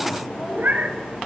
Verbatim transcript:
(no speech)